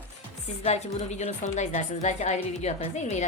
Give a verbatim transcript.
Siz belki bunu videonun sonunda izlersiniz. Belki ayrı bir video yaparız değil mi İrem?